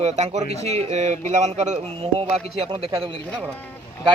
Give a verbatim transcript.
तांकर किसी पिला मानकर मुह बा किसी आपन देखा देबो ना कोन